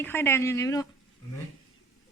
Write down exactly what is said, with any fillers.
ค่อยแดงยังไงไม่รู้